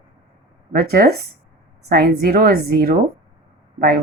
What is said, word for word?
which is sine zero is zero by